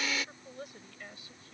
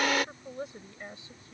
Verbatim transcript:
for Felicity as